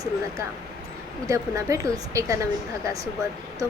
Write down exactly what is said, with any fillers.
विसरू नका. उद्या पुन्हा भेटूच एका नवीन भागासोबत. तो